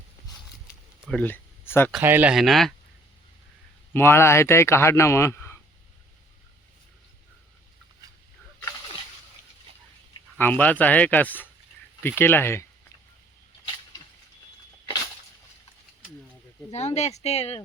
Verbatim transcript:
पडले सखायला आहे ना माळा आहे ते काढ ना मग आंबाच आहे का पिकेला आहे जाऊन दे